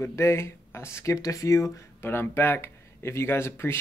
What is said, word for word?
Good day. I skipped a few, but I'm back. If you guys appreciate